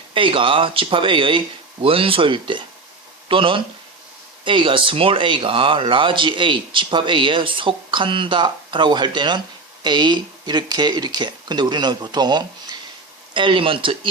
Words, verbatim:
A가 집합 A의 원소일 때 또는 A가 스몰 a가 라지 A 집합 A에 속한다 라고 할 때는 A 이렇게 이렇게. 근데 우리는 보통 엘리먼트